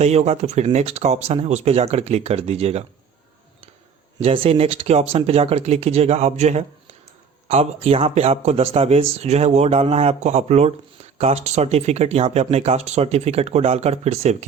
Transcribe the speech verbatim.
सही होगा तो फिर नेक्स्ट का ऑप्शन है उस पर जाकर क्लिक कर दीजिएगा। जैसे ही नेक्स्ट के ऑप्शन पे जाकर क्लिक कीजिएगा, अब जो है अब यहाँ पे आपको दस्तावेज़ जो है वो डालना है, आपको अपलोड कास्ट सर्टिफिकेट। यहाँ पे अपने कास्ट सर्टिफिकेट को डालकर फिर सेव